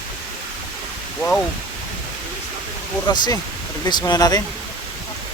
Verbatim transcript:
Wow. Oras eh. Release muna natin.